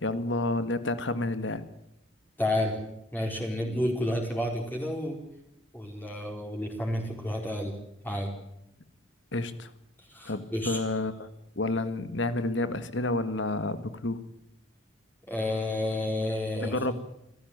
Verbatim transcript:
يلا اللي هي بتاعت خمن اللاعب. تعال ماشي نقول كلوهات لبعض وكده و... وال- واللي يخمن في كلوهات أقل تعال. قشطة. طب إيش. آه، ولا نعمل اللي هي بأسئلة ولا بكلو؟ آه... نجرب.